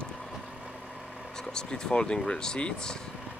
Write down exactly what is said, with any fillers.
It's got split folding rear seats.